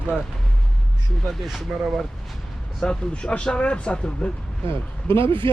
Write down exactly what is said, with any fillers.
Şurada, şurada beş numara var. Satıldı. Şu aşağıya hep satıldı. Evet. Buna bir fiyat